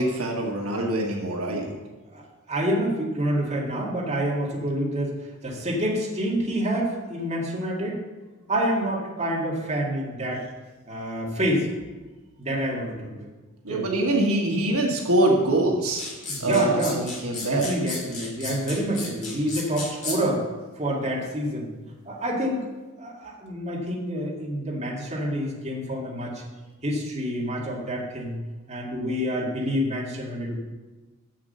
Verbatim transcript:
a fan of Ronaldo anymore, are you? I am a Ronaldo fan now, but I am also going with the, the second stint he have in Manchester United. I am not kind of fan in that uh, phase that I want to do. Yeah, but even he, he even scored goals. Uh, yeah, yeah. Definitely, definitely. I very much agree. He is a top scorer for that season. I think uh, I think uh, in the Manchester United is came from a much history, much of that thing, and we are believe Manchester United